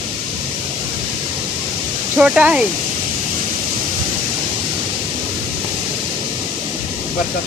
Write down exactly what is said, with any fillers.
छोटा है।